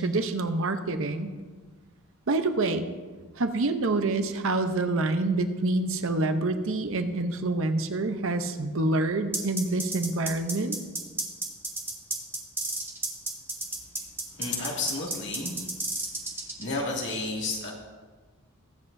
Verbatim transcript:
traditional marketing. By the way, have you noticed how the line between celebrity and influencer has blurred in this environment? Mm, absolutely. Nowadays, uh,